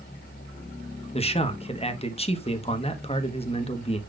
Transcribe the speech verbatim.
The shock had acted chiefly upon that part of his mental being